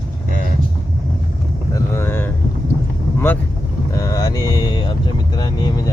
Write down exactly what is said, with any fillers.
तर मग आणि आमच्या मित्रांनी म्हणजे